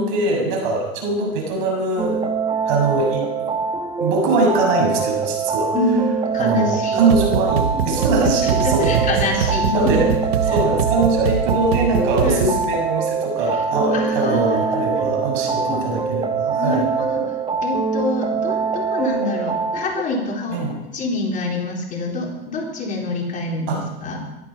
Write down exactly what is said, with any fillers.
でなんかちょうどベトナムあのい僕は行かないんですけど実は悲しい彼女は悲しいそう悲しいなのでそうなんです彼女は行くのでなんかおすすめのお店とかああのあれば教えていただければはいえっとどどこなんだろうハノイとホーチミンがありますけどどどっちで乗り換えるんですか？